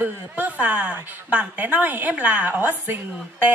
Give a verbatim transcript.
bự bơ phà bản té nói em là ó xình tè